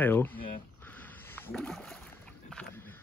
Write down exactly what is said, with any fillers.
Yeah.